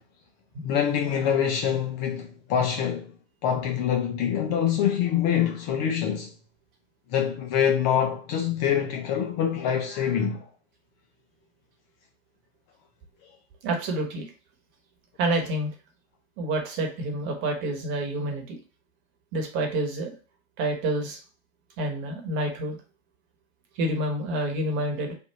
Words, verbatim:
blending innovation with partial particularity, and also he made solutions that were not just theoretical but life saving. Absolutely. And I think what set him apart is uh, humanity. Despite his uh, titles and uh, knighthood, he, remem- uh, he reminded